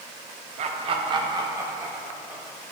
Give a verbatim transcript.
(no speech)